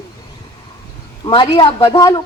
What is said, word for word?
મારી આ બધા